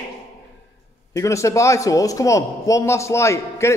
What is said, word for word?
You're going to say bye to us? Come on, one last light. Get it.